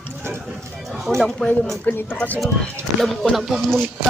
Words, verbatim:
Walang pwede mag ganito kasi alam ko na pumunta.